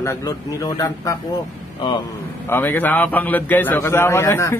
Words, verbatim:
Nag-load, niloadan pa ko. Oh. Hmm. Oh, may kasama pang load guys. So, kasama na.